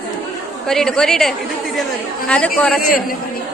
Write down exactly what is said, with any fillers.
കൊരിയിട് കൊരിയിട് അത് കുറച്ച്